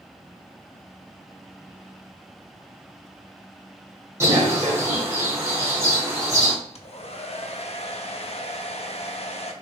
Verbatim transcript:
(no speech)